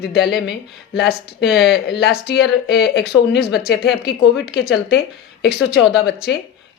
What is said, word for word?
विद्यालय में last last year एक सौ उन्नीस बच्चे थे, अब की कोविड के चलते एक सौ चौदह बच्चे